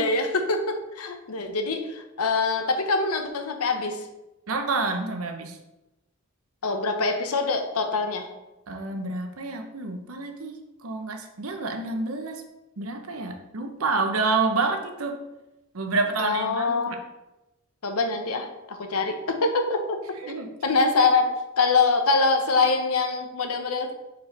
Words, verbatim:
Iya ya. Nah, jadi uh, tapi kamu nonton sampai habis? Nonton sampai habis. Oh, berapa episode totalnya? Uh, berapa ya? Aku lupa lagi. Kalau nggak dia nggak enam belas, berapa ya? Lupa, udah lama banget itu. Beberapa tahun yang lalu. Coba nanti ah, aku cari. Penasaran. Kalau kalau selain yang model-model